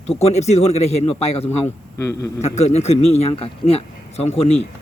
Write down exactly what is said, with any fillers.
ทุกคน เอฟ ซี ทุกคนก็ได้เห็นว่าไปกับซุมเฮาถ้าเกิดยังขึ้นมีอีหยังก็เนี่ยสองคนนี่